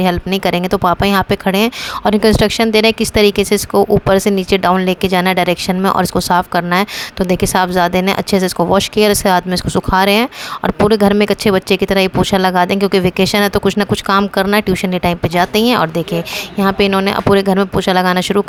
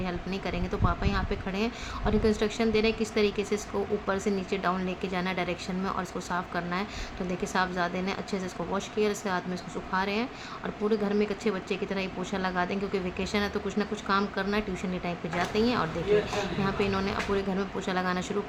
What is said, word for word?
Help नहीं करेंगे। तो पापा यहाँ पे खड़े हैं और इनको इंस्ट्रक्शन दे रहे हैं किस तरीके से इसको ऊपर से नीचे डाउन लेके जाना है डायरेक्शन में और इसको साफ़ करना है। तो देखिए साहबजादे ने अच्छे से इसको वॉश किया, इसके हाथ में इसको सुखा रहे हैं और पूरे घर में एक अच्छे बच्चे की तरह ये पोछा लगा दें, क्योंकि वेकेशन है तो कुछ ना कुछ काम करना है, ट्यूशन के टाइम पे जाते ही हैं। और देखिए यहाँ पे इन्होंने पूरे घर में पोछा लगाना शुरू